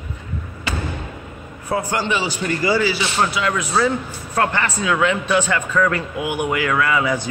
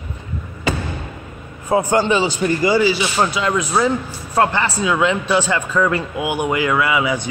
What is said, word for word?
Front fender looks pretty good. Here's your front driver's rim. Front passenger rim does have curving all the way around, as you